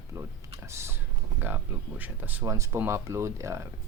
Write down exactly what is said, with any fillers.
upload, tas mag-upload po siya. Tas once po ma-upload, uh,